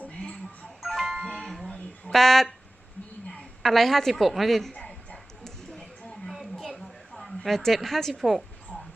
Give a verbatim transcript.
แปดอะไรห้าสิบหกนะดิแปดเจ็ดห้าสิบหก